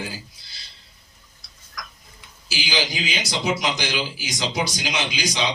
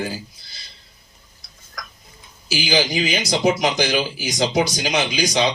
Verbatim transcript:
ಈಗ ನೀವು ಏನು ಸಪೋರ್ಟ್ ಮಾಡ್ತಾ ಇದ್ರು, ಈ ಸಪೋರ್ಟ್ ಸಿನಿಮಾ ರಿಲೀಸ್